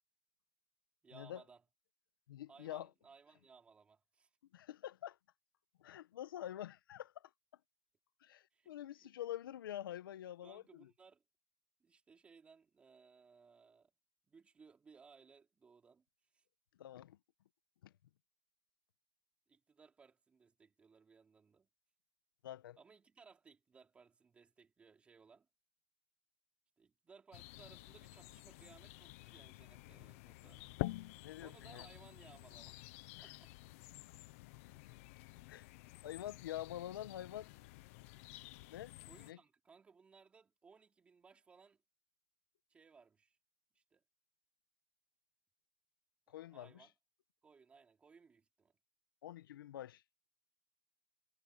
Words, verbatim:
Neden? Yağmadan. Y ya Hayvan hayvan yağmalama. Nasıl hayvan? Böyle bir suç olabilir mi ya? Hayvan yağmalamak Kanka nedir? bunlar, işte, şeyden, eee, güçlü bir aile doğudan. Tamam. İktidar partisini destekliyorlar bir yandan da. Zaten. Ama iki taraf da iktidar partisini destekliyor şey olan. İşte, iktidar partisi arasında bir çatışma, kıyamet kopmuş yani senaryolar orada. Ne Konu diyorsun da ya? hayvan yağmalama. Hayvan yağmalanan hayvan ne? Koyun Ne? kanka. Kanka bunlarda on iki bin baş falan şey varmış işte. Koyun Hayvan. varmış. Koyun aynen. Koyun büyük ihtimal. on iki bin baş.